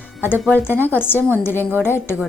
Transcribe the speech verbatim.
അതുപോലെ തന്നെ കുറച്ച് മുന്തിരിയും കൂടെ ഇട്ട് കൊടുക്കാം.